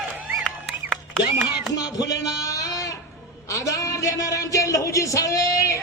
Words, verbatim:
त्या महात्मा फुलेंना आधार देणारे आमचे लहुजी साळवे